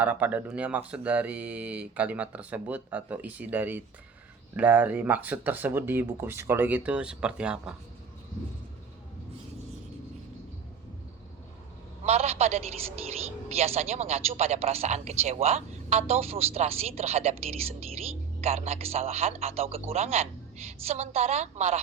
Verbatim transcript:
arah pada dunia. Maksud dari kalimat tersebut atau isi dari dari maksud tersebut di buku psikologi itu seperti apa? Marah pada diri sendiri biasanya mengacu pada perasaan kecewa atau frustrasi terhadap diri sendiri karena kesalahan atau kekurangan. Sementara marah